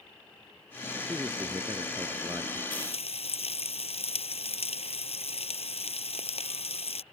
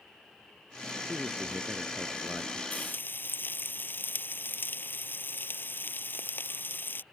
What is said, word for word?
Seriously, they better help a lot.